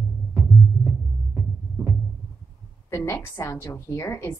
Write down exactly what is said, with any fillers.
The next sound you'll hear is